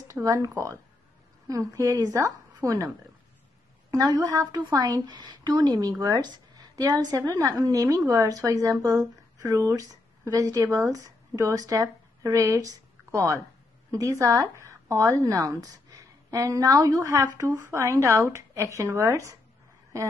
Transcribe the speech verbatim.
just one call. Hmm, here is the phone number. Now you have to find two naming words. There are several naming words, for example, fruits, vegetables, doorstep, rates, call. These are all nouns. And now you have to find out action words.